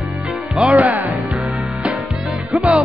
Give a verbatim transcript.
All right. Come on.